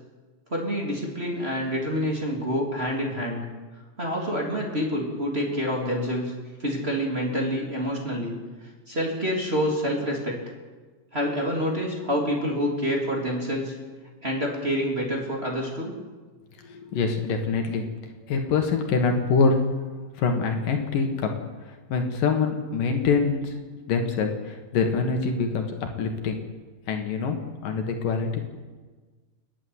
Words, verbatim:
For me, discipline and determination go hand in hand. I also admire people who take care of themselves physically, mentally, emotionally. Self care shows self respect. Have you ever noticed how people who care for themselves end up caring better for others too? Yes, definitely. A person cannot pour from an empty cup. When someone maintains themselves, their energy becomes uplifting. And you know, another quality